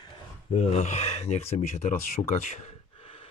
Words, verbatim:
Nie chce mi się teraz szukać